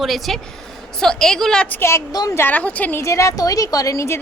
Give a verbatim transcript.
করেছে। সো এগুলো আজকে একদম যারা হচ্ছে নিজেরা তৈরি করে নিজেদের